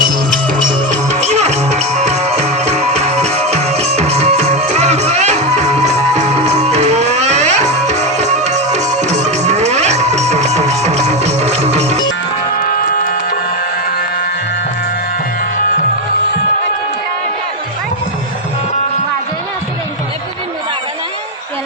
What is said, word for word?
(no speech)